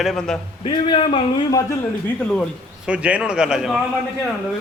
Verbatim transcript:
ਕਿਹੜੇ ਬੰਦਾ ਵੀ ਮੈਂ ਮੰਨ ਲਓ ਵੀ ਮੱਝ ਲੈਣੀ ਵੀਹ ਕਿਲੋ ਵਾਲੀ ਸੋ ਜੈਨੂਨ ਗੱਲ ਆ ਜਾ ਨਾ ਮੰਨ ਕੇ ਨਾ ਲਵੇ